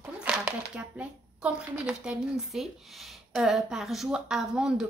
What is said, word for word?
comment ça s'appelle, Caplet, comprimé de vitamine C euh, par jour avant de